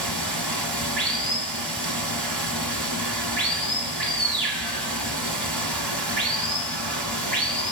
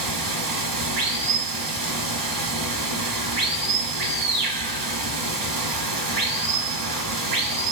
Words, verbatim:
(no speech)